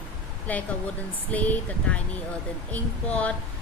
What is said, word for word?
like a wooden slate, a tiny earthen ink pot,